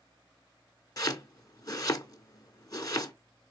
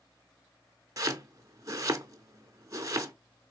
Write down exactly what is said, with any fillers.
(no speech)